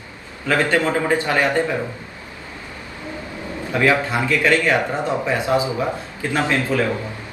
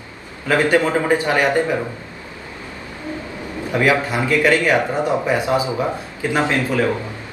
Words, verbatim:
मतलब इतने मोटे मोटे छाले आते हैं पैरों में। अभी आप ठान के करेंगे यात्रा तो आपको एहसास होगा कितना पेनफुल है वो।